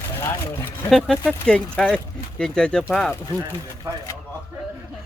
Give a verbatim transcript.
เก่งใจเก่งใจเจ้าภาพ